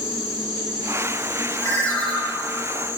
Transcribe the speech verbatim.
(no speech)